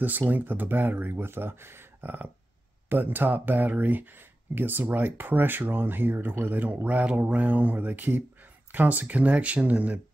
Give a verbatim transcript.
this length of a battery with a uh, button top battery. Gets the right pressure on here to where they don't rattle around, where they keep constant connection, and it